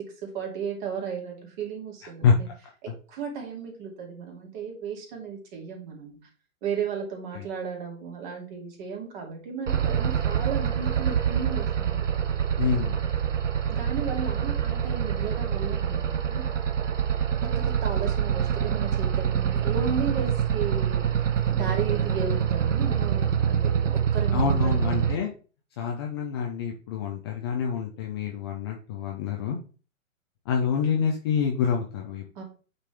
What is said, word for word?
Six forty eight hour అయినట్లు ఫీలింగొస్తుంది. అంటే ఎక్కువ టైం మిగులుతది మనం. అంటే వేస్ట్ అనేది చెయ్యం మనము. వేరే వాళ్ళతో ఓకే. మాట్లాడడము అలాంటివి చేయం కాబట్టి మనకి టైం చాలా మిగులుతున్న ఫీలింగొస్తుంది. హ్మ్. దానివల్ల ఆ టైం మిగలడం వల్ల ఏమైందంటే కొత్త కొత్త ఆలోచనలు వస్తున్నాయి. మన చేతన లోన్లీనెస్‌కి దారి తీయొద్దని నేను అంటే ఒక్కరిని అవునవును. వదిలిపెట్టడం. అంటే సాధారణంగా అండి ఇప్పుడు ఒంటరిగానే ఉంటే మీరు అన్నట్టు అందరూ ఆ లోన్‌లీనెస్‌కి గురవుతారు. ఇప్ అ